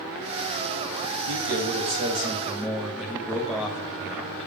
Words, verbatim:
He could would have said something more, but he broke off.